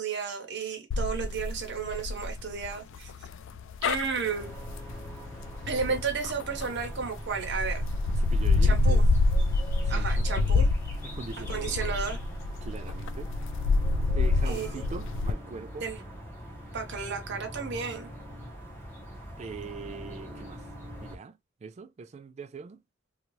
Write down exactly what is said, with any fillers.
estudiado y todos los días los seres humanos somos estudiados. Mm. Elementos de aseo personal como cuáles, a ver, champú, ajá, champú, acondicionador, acondicionador. Claramente, eh, jaboncito eh, al cuerpo, del, para la cara también. Eh, ¿qué más? ¿Y ya? ¿Eso? ¿Eso es de aseo, no?